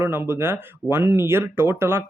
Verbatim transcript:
நம்புங்க one year டோட்டலாக